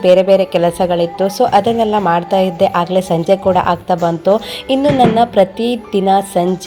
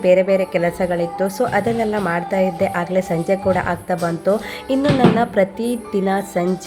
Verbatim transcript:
ಬೇರೆ ಬೇರೆ ಕೆಲಸಗಳಿತ್ತು. ಸೊ ಅದನ್ನೆಲ್ಲ ಮಾಡ್ತಾ ಇದ್ದೆ. ಆಗಲೇ ಸಂಜೆ ಕೂಡ ಆಗ್ತಾ ಬಂತು. ಇನ್ನು ನನ್ನ ಪ್ರತಿ ದಿನ ಸಂಜೆ